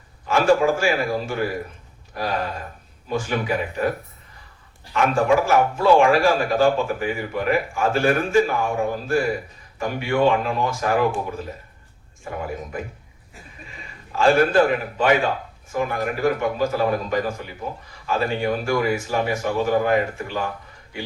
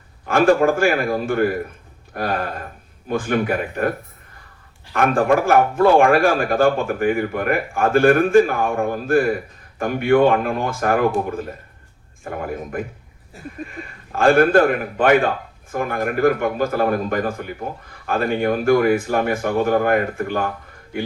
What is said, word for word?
அந்த படத்தில் எனக்கு வந்து ஒரு முஸ்லீம் கேரக்டர். அந்த படத்தில் அவ்வளோ அழகாக அந்த கதாபாத்திரத்தை எழுதியிருப்பார். அதிலிருந்து நான் அவரை வந்து தம்பியோ அண்ணனோ சாரோ கூப்பிடுறதில்ல, சலாம் அலைக்கும் பை. அதுலேருந்து அவர் எனக்கு பாய் தான். ஸோ நாங்கள் ரெண்டு பேரும் பார்க்கும்போது சலாம் அலைக்கும் பாய் தான் சொல்லிப்போம். அதை நீங்கள் வந்து ஒரு இஸ்லாமிய சகோதரராக எடுத்துக்கலாம்,